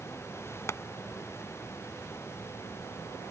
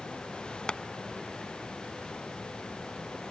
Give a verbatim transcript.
(no speech)